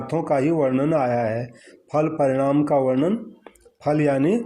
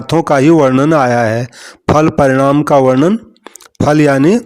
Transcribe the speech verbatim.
पदार्थों का ही वर्णन आया है। फल परिणाम का वर्णन, फल यानी